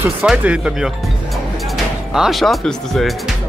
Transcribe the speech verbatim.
Das zweite hinter mir. Ah, scharf ist das, ey.